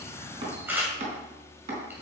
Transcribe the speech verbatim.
(no speech)